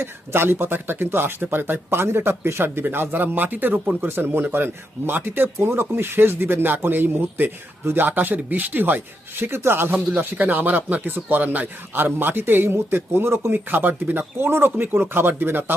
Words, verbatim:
জালি পাতাটা কিন্তু আসতে পারে, তাই পানির একটা প্রেশার দিবেন। আর যারা মাটিতে রোপণ করেছেন মনে করেন মাটিতে কোনো রকমই সেচ দিবেন না এখন এই মুহূর্তে, যদি আকাশের বৃষ্টি হয় সেক্ষেত্রে আলহামদুলিল্লাহ সেখানে আমার আপনার কিছু করার নাই। আর মাটিতে এই মুহূর্তে কোনো রকমই খাবার দিবে না, কোনো রকমই কোনো খাবার দিবে না।